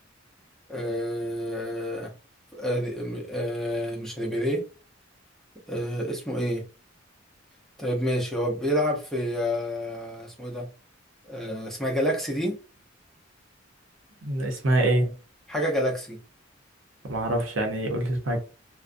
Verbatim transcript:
آه آه آه مش ريبيري. آه اسمه ايه؟ طيب ماشي، هو بيلعب في آه اسمه ايه ده؟ آه اسمها جالاكسي دي. اسمها ايه؟ حاجة جالاكسي. ما اعرفش يعني ايه، قول لي اسمها إيه؟